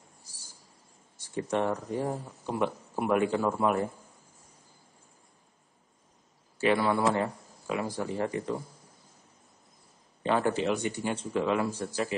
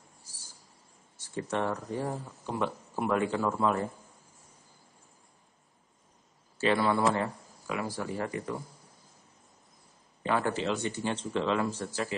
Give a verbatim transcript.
sekitar ya kembali ke normal ya. Oke teman-teman ya, kalian bisa lihat itu yang ada di L C D-nya juga, kalian bisa cek ya.